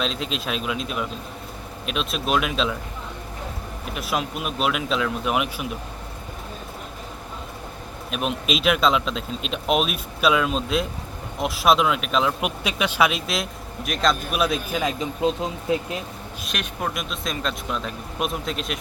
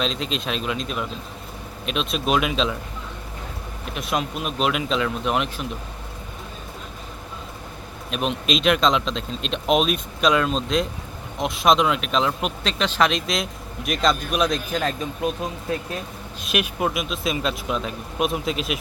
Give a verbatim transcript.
বাড়ি থেকে এই শাড়িগুলো নিতে পারবেন। এটা হচ্ছে গোল্ডেন কালার, এটা সম্পূর্ণ গোল্ডেন কালারের মধ্যে অনেক সুন্দর। এবং এইটার কালারটা দেখেন, এটা অলিভ কালারের মধ্যে অসাধারণ একটা কালার। প্রত্যেকটা শাড়িতে যে কাজগুলো দেখছেন একদম প্রথম থেকে শেষ পর্যন্ত সেম কাজ করা থাকবে, প্রথম থেকে শেষ